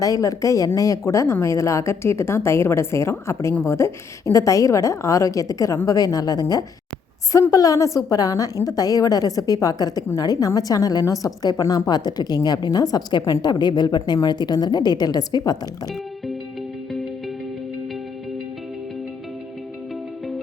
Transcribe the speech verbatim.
கடாயில் இருக்க எண்ணெயை கூட நம்ம இதில் அகற்றிட்டு தான் தயிர் வடை செய்கிறோம். அப்படிங்கும்போது இந்த தயிர் வடை ஆரோக்கியத்துக்கு ரொம்பவே நல்லதுங்க. சிம்பிளான சூப்பரான இந்த தயிர் வடை ரெசிபி பார்க்குறதுக்கு முன்னாடி நம்ம சேனல் இன்னும் சப்ஸ்கிரைப் பண்ணாமல் பார்த்துட்ருக்கீங்க அப்படின்னா சப்ஸ்கிரைப் பண்ணிட்டு அப்படியே பெல் பட்டனை அழுத்திட்டு வந்துருங்க. டீட்டெயில் ரெசிபி பார்த்துடலாம்.